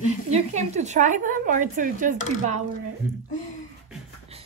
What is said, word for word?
You came to try them or to just devour it?